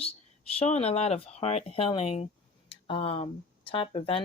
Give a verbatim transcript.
showing a lot of heart healing um, type of